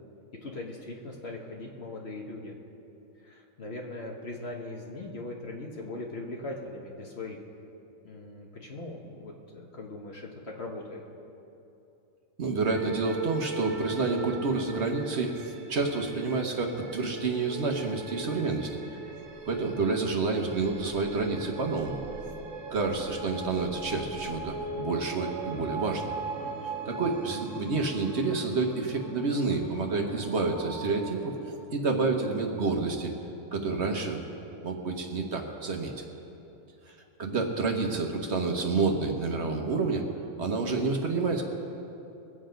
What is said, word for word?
И тут действительно стали ходить молодые люди. Наверное, признание извне делает традиции более привлекательными для своих. Почему, вот, как думаешь, это так работает? Ну, вероятно, дело в том, что признание культуры за границей часто воспринимается как подтверждение ее значимости и современности. Поэтому появляется желание взглянуть на свои традиции по-новому. Кажется, что они становятся частью чего-то большего и более важного. Такой внешний интерес создает эффект новизны, помогает избавиться от стереотипов и добавить элемент гордости, который раньше мог быть не так заметен. Когда традиция вдруг становится модной на мировом уровне, она уже не воспринимается